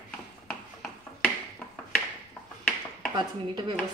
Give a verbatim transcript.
पाच मिनिटं व्यवस्थित